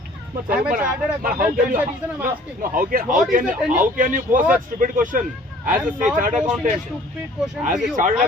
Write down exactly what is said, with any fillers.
I'm a chartered accountant. That's the reason I'm asking. No, how can how can how can you pose that stupid question as a chartered accountant? As a chartered